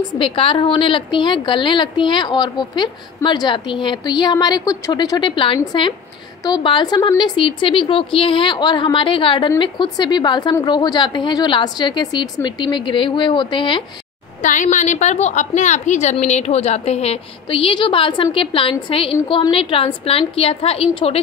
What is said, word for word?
बेकार होने लगती हैं, गलने लगती हैं और वो फिर मर जाती हैं। तो ये हमारे कुछ छोटे छोटे प्लांट्स हैं। तो बालसम हमने सीड से भी ग्रो किए हैं और हमारे गार्डन में खुद से भी बालसम ग्रो हो जाते हैं जो लास्ट ईयर के सीड्स मिट्टी में गिरे हुए होते हैं। टाइम आने पर वो अपने आप ही जर्मिनेट हो जाते हैं। तो ये जो बालसम के प्लांट्स हैं इनको हमने ट्रांसप्लांट किया था इन छोटे